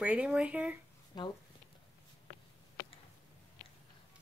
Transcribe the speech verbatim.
braiding my hair? Nope.